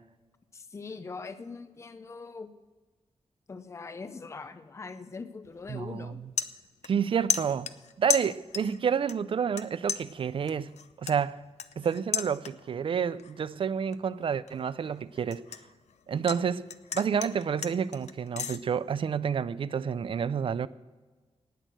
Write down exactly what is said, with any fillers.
Sí, yo a veces no entiendo, o sea, eso, la verdad, es el futuro de uno. No. Sí, cierto. Dale, ni siquiera es el futuro de uno, es lo que querés. O sea, estás diciendo lo que querés. Yo estoy muy en contra de no hacer lo que quieres. Entonces, básicamente por eso dije como que no, pues yo así no tenga amiguitos en, en esos salón.